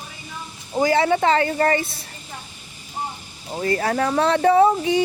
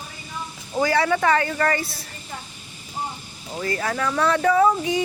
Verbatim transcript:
Uwian na tayo guys. Uwian na mga doggy.